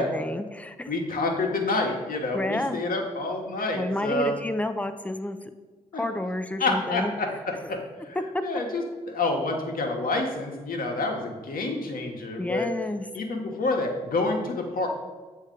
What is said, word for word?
thing. We conquered the night, you know, we Yeah. stayed up all We night, might hit a few so mailboxes with car doors or something. Yeah, just oh, once we got a license, you know, that was a game changer, but Yes. even before that, going to the park.